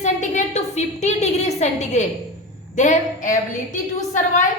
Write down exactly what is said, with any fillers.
centigrade to fifty degrees centigrade. They have ability to survive